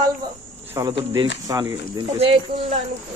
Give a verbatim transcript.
చాలా దూరం దేనికి దేనికి